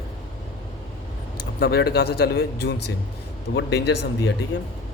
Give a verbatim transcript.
अपना बजट कहाँ से चालू है, जून से, तो वो डेंजर सम दिया, ठीक है।